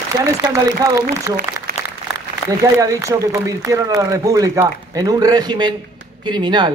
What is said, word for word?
Se han escandalizado mucho de que haya dicho que convirtieron a la República en un régimen criminal.